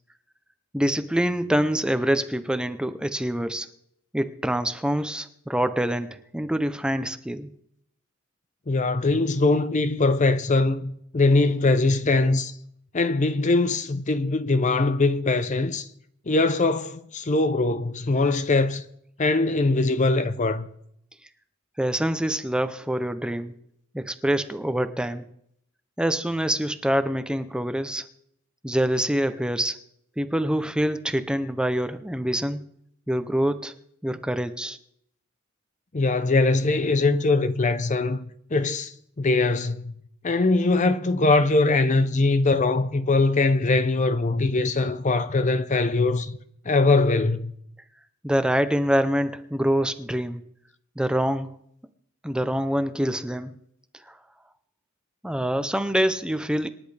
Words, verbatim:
Discipline turns average people into achievers. It transforms raw talent into refined skill. Yeah, dreams don't need perfection, they need persistence. And big dreams de- demand big patience, years of slow growth, small steps, and invisible effort. Patience is love for your dream, expressed over time. As soon as you start making progress, jealousy appears. People who feel threatened by your ambition, your growth, your courage. Yeah, jealousy isn't your reflection, it's theirs. And you have to guard your energy. The wrong people can drain your motivation faster than failures ever will. The right environment grows dream. The wrong the wrong one kills them. Uh, some days you feel